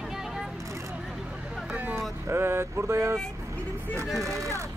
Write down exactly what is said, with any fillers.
Evet, buradayız. Evet, gülümseyin.